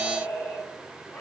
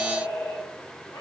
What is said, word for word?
(no speech)